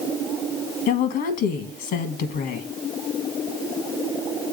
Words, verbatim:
Cavalcanti, said Debray.